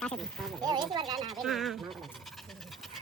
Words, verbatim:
కాసేది ఏ ఏసి వర్ గానా